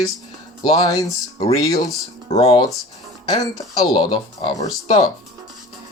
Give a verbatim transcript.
lines, reels, rods, and a lot of other stuff.